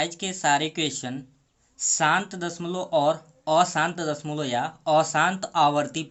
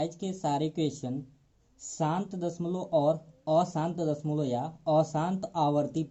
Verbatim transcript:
आज के सारे क्वेश्चन शांत दशमलव और अशांत दशमलव या अशांत आवर्ती